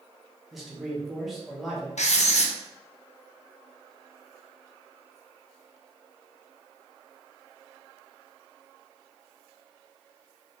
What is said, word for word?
this degree of force or level.